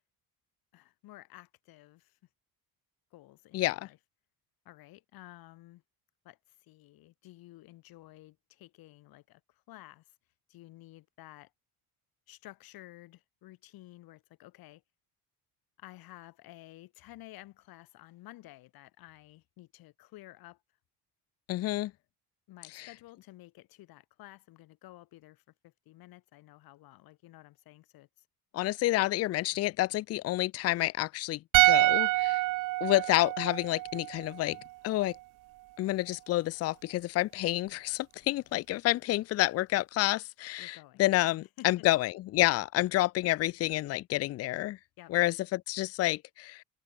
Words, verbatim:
more active goals in your Yeah. life. All right. Um, let's see. Do you enjoy taking like a class? Do you need that structured routine where it's like, okay, I have a ten a m class on Monday that I need to clear up Mhm. my schedule to make it to that class. I'm going to go, I'll be there for fifty minutes. I know how long, like, you know what I'm saying? So it's, Honestly, now that you're mentioning it, that's, like, the only time I actually go without having, like, any kind of, like, "Oh, I I'm gonna just blow this off," because if I'm paying for something, like, if I'm paying for that workout class, you're going. then, um, I'm going. Yeah, I'm dropping everything and, like, getting there. Yep. Whereas if it's just, like